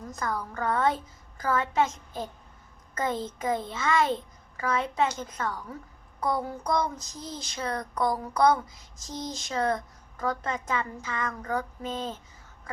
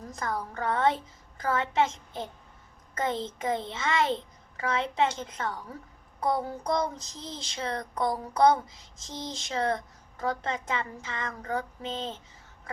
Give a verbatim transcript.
สองร้อยร้อยแปดสิบเอ็ดเกยเกยให้ร้อยแปดสิบสองกงก้งชี่เชอกงก้งชี่เชอรถประจำทางรถเมล์